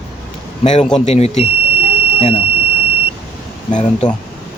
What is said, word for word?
mayroong continuity. Yan o. Meron to.